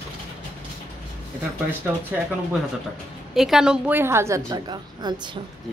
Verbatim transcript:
এটার প্রাইসটা হচ্ছে একানব্বই হাজার টাকা। একানব্বই হাজার টাকা, আচ্ছা।